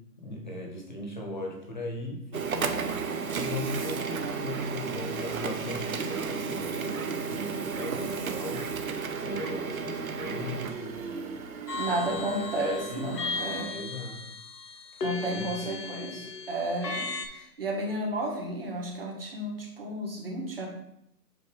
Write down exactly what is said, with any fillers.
É, destrincham o ódio por aí e fica e não fica opinando sobre o outro, né? Não fica sem e nada acontece, né? É, não tem consequência. É, e a menina novinha, eu acho que ela tinha tipo uns vinte anos.